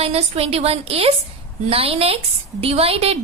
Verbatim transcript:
minus twenty-one is nine x divided